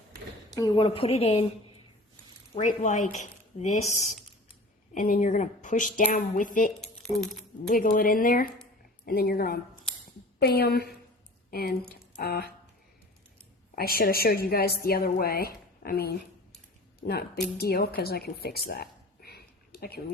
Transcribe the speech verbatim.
And you want to put it in right like this. And then you're going to push down with it and wiggle it in there. And then you're going to bam. And uh, I should have showed you guys the other way. I mean, not a big deal because I can fix that. I can